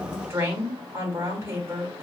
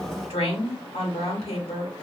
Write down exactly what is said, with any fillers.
Drain on brown paper